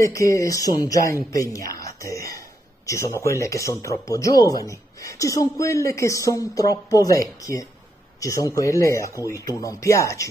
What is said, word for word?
che sono già impegnate, ci sono quelle che sono troppo giovani, ci sono quelle che sono troppo vecchie, ci sono quelle a cui tu non piaci.